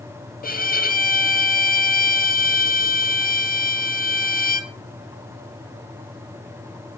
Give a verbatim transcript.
(no speech)